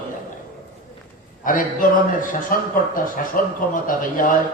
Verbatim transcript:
আরেক ধরনের শাসনকর্তা শাসন ক্ষমতা হইয়া হয়